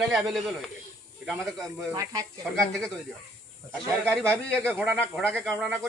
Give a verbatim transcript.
available हो এটা আমাদের সরকার থেকে তৈরি হয় আর সরকারি ভাবে ঘোড়া না ঘোড়াকে কামড়া না